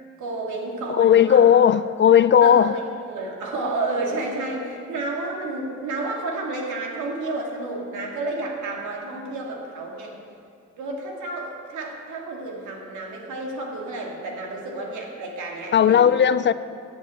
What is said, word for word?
โกเว้นก่อนโกเวนโกโกเวนโกเออเออเป็นโกเลยเออเออเออใช่ใช่นาว่ามันนาว่าเขาทำรายการท่องเที่ยวอะสนุกนะก็เลยอยากตามรอยท่องเที่ยวแบบเขาเนี่ยโดยถ้าเจ้าถ้าถ้าคนอื่นทำนาไม่ค่อยชอบดูเท่าไหร่แต่นารู้สึกว่าเนี่ยรายการเนี้ยเขาเล่าเรื่อง